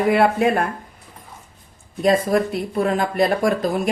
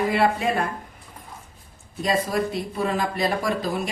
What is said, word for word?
वेळ आपल्याला गॅसवरती पुरण आपल्याला परतवून